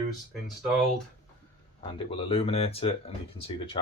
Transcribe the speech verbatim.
installed, and it will illuminate it and you can see the charger.